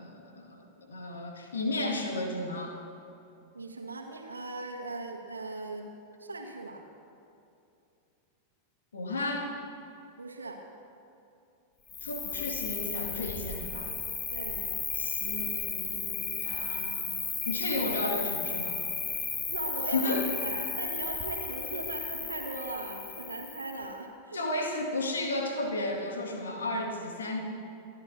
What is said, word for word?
呃，以面食为主吗？以什么为呃呃呃，算是吧，武汉不是，说不是西安菜，不是一线是吧？对，西安，你确定我知道这个城市吗？那我也不猜，那你要猜城市，那就太多了，很难猜了。这我意思不是一个特别，比如说什么二级、三